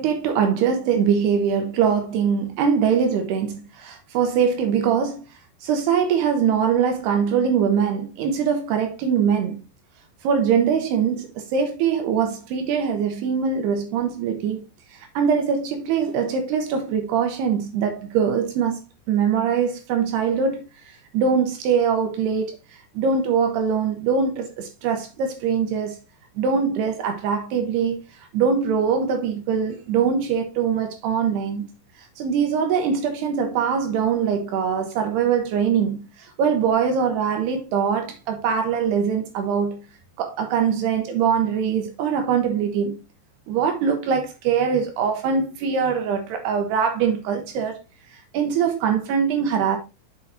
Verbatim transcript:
Need to adjust their behavior, clothing, and daily routines for safety because society has normalized controlling women instead of correcting men. For generations, safety was treated as a female responsibility, and there is a checklist, a checklist of precautions that girls must memorize from childhood. Don't stay out late, don't walk alone, don't trust trust the strangers, don't dress attractively, don't provoke the people, don't share too much online. So these are the instructions are passed down like uh, survival training, while boys are rarely taught a parallel lessons about co- uh, consent, boundaries, or accountability. What looked like scare is often fear uh, tra- uh, wrapped in culture instead of confronting horror.